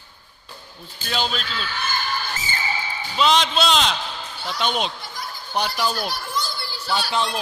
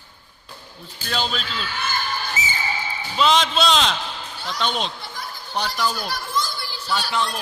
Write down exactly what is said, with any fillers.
Успел выкинуть. два-два. Потолок. Потолок. Потолок.